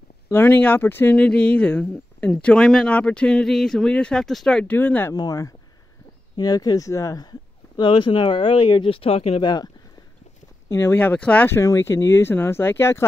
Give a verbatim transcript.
learning opportunities and enjoyment opportunities, and we just have to start doing that more. You know, because uh, Lois and I were earlier just talking about, you know, we have a classroom we can use, and I was like, yeah,